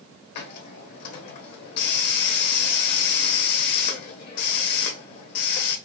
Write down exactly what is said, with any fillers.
(no speech)